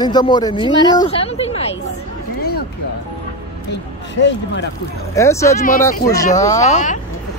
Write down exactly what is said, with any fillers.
Tem da moreninha. De maracujá não tem mais. Tem aqui, ó. Tem cheio de maracujá. Essa é ah, de maracujá.